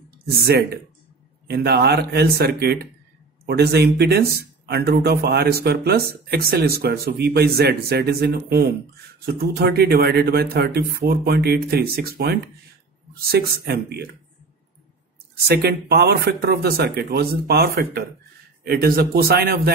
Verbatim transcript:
Z. In the R L circuit, what is the impedance? Under root of R square plus X L square. So V by Z, Z is in ohm. So two thirty divided by thirty-four point eight three, six point six ampere. Second, power factor of the circuit. What is the power factor? It is the cosine of the